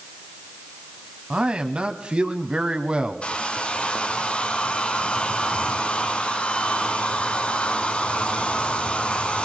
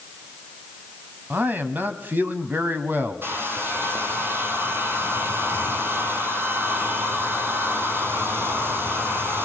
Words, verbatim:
I am not feeling very well.